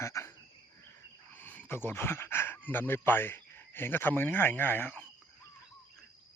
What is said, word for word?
ปรากฏว่าดันไม่ไปเห็นก็ทำมันง่ายง่ายครับ